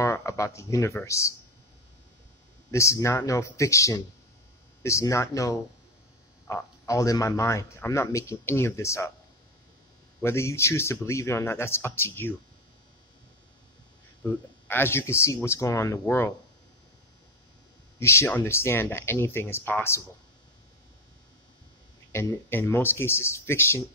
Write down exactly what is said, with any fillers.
more about the universe. This is not no fiction. This is not no uh, all in my mind. I'm not making any of this up. Whether you choose to believe it or not, that's up to you. But as you can see what's going on in the world, you should understand that anything is possible. And in most cases, fiction